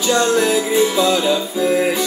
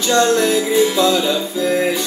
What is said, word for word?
de alegre para a festa.